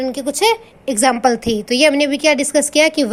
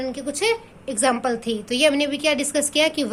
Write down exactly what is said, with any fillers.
इनके कुछ एग्जाम्पल थी। तो ये हमने भी क्या डिस्कस किया कि